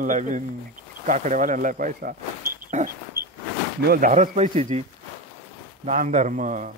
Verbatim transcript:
काकड्यावाल्यांना पैसा निवड धारच पैशाची दान धर्म